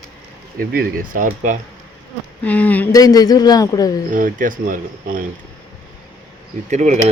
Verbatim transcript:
எப்படி இருக்கு ஷார்ப்பா? ம் இந்த இந்த இதுலாம் கூட வித்தியாசமாக இருக்கும். ஆனால் இது திருவள்ளுவர்